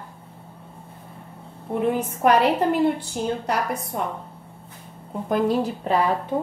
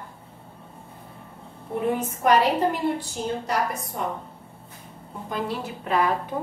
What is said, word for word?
por uns quarenta minutinhos, tá, pessoal? Um paninho de prato.